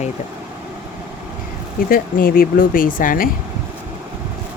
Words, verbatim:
ഇത് ഇത് navy blue ബേസാണ്.